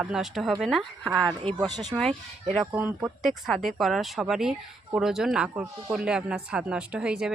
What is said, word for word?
নষ্ট হবে না। আর এই বর্ষার সময় এরকম প্রত্যেক ছাদে করার সবারই প্রয়োজন, না করলে আপনার ছাদ নষ্ট হয়ে যাবে।